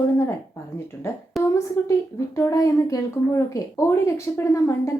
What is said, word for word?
ഓടുന്നവൻ പറഞ്ഞിട്ടുണ്ട്. തോമസ് കുട്ടി വിട്ടോടാ എന്ന് കേൾക്കുമ്പോഴൊക്കെ ഓടി രക്ഷപ്പെടുന്ന മണ്ടൻ